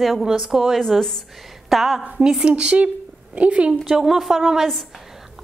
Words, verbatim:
algumas coisas, tá? Me sentir, enfim, de alguma forma mais